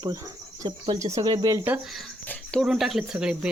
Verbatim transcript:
चप्पलचे सगळे बेल्ट तोडून टाकलेत, सगळे बेल्ट